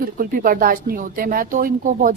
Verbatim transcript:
बिल्कुल भी बर्दाश्त नहीं होते। मैं तो इनको बहुत